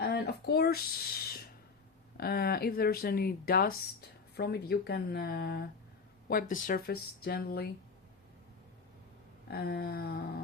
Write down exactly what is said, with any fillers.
And of course, uh, if there's any dust from it, you can uh, wipe the surface gently. Uh,